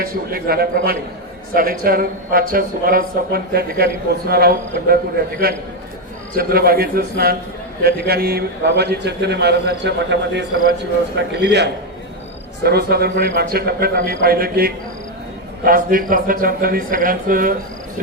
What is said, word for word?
उल्लेख झाल्याप्रमाणे साडेचार पाचच्या सुमारास आपण त्या ठिकाणी पोहोचणार आहोत. पंढरपूर या ठिकाणी चंद्रभागेचं स्नान या ठिकाणी बाबाजी चैतन्य महाराजांच्या मठामध्ये सर्वांची व्यवस्था केलेली आहे. सर्वसाधारणपणे मागच्या टप्प्यात आम्ही पाहिलं की एक तास दीड तासाच्या अंतराने सगळ्यांचं